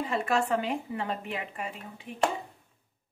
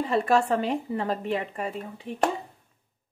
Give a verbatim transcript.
हल्का सा मैं नमक भी ऐड कर रही हूँ। ठीक है,